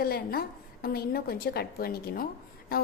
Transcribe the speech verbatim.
இல்லைன்னா நம்ம இன்னும் கொஞ்சம் கட் பண்ணிக்கணும். நான்